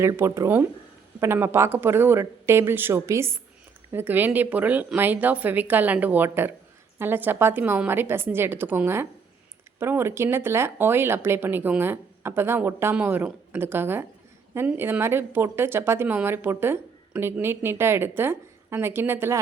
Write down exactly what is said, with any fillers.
போட்டுருவோம். இப்போ நம்ம பார்க்க போகிறது ஒரு டேபிள் ஷோ பீஸ். இதுக்கு வேண்டிய பொருள் மைதா, ஃபெவிகால் அண்டு வாட்டர். நல்லா சப்பாத்தி மாவு மாதிரி பிசைஞ்சு எடுத்துக்கோங்க. அப்புறம் ஒரு கிண்ணத்தில் ஆயில் அப்ளை பண்ணிக்கோங்க, அப்போ தான் ஒட்டாமல் வரும். அதுக்காக தென் இதை மாதிரி போட்டு சப்பாத்தி மாவு மாதிரி போட்டு நீட் நீட்டாக எடுத்து அந்த கிண்ணத்தில்